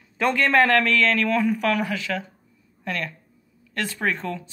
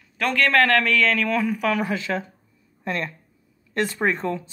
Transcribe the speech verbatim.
Don't get mad at me, anyone from Russia. Anyway, it's pretty cool.